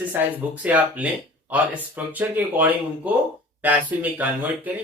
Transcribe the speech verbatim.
Size book से आप लें और स्ट्रक्चर के अकॉर्डिंग उनको पैसिव में कन्वर्ट करें।